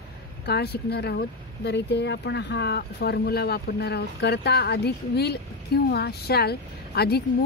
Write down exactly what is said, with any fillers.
का शिकणार आहोत, तर इथे आपण हा फॉर्म्युला वापरणार आहोत. करता अधिक विल किंवा शॅल अधिक